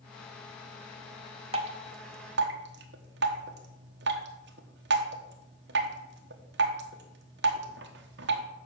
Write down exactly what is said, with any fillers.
(no speech)